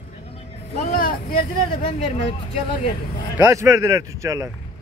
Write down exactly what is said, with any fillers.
Vallahi verdiler de ben vermedim. Tüccarlar verdi. Kaç verdiler tüccarlar?